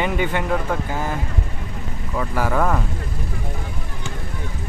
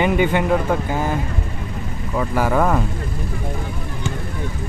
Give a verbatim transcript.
defender तो क्या कोटला